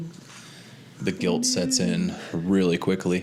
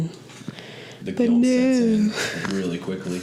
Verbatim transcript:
The guilt no. sets in really quickly.